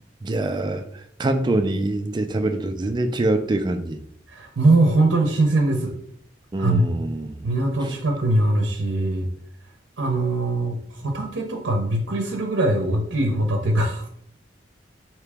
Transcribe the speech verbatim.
じゃあ、関東にで食べると全然違うっていう感じ。もう本当に新鮮です。うあの、ん。港近くにあるし、あの、ホタテとかびっくりするぐらい大きいホタテが